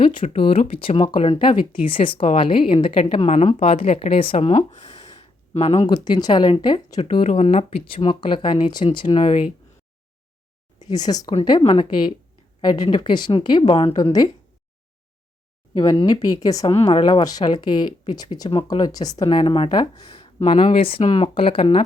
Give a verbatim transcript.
చుట్టూరు పిచ్చి మొక్కలు ఉంటే అవి తీసేసుకోవాలి. ఎందుకంటే మనం పాదులు ఎక్కడేసామో మనం గుర్తించాలంటే చుట్టూరు ఉన్న పిచ్చి మొక్కలు కానీ చిన్న చిన్నవి తీసేసుకుంటే మనకి ఐడెంటిఫికేషన్కి బాగుంటుంది. ఇవన్నీ పీకేసాము. మరలా వర్షాలకి పిచ్చి పిచ్చి మొక్కలు వచ్చేస్తున్నాయి అన్నమాట. మనం వేసిన మొక్కల కన్నా